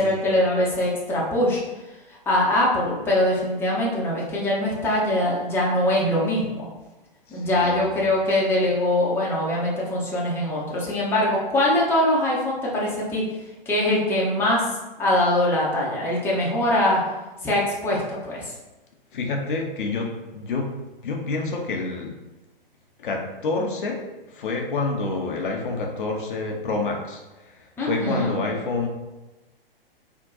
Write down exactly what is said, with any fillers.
el que le da ese extra push a Apple, pero definitivamente una vez que ya no está, ya, ya no es lo mismo. Ya yo creo que delegó, bueno, obviamente funciones en otros. Sin embargo, ¿cuál de todos los iPhones te parece a ti que es el que más ha dado la talla, el que mejor ha, se ha expuesto, pues? Fíjate que yo, yo, yo pienso que el catorce fue cuando el iPhone catorce Pro Max, fue uh-huh. cuando iPhone